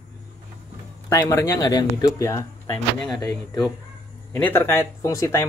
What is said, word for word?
timernya nggak ada yang hidup ya, timernya nggak ada yang hidup. Ini terkait fungsi timer